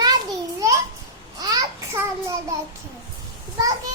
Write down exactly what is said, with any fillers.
দিলে এক খানা দেখে বাকি